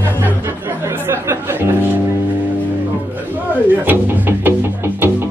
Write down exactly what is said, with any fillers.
Oh, yeah.